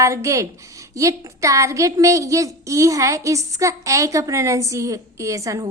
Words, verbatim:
target, ये target में ये ई है, इसका ए का प्रोनाउंसिएशन